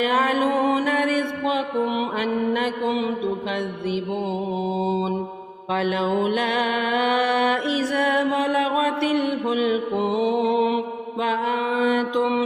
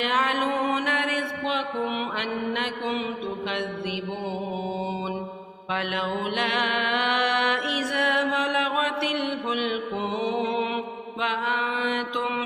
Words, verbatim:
يجعلون رزقكم أنكم تكذبون فلولا إذا بلغت الحلقوم وأنتم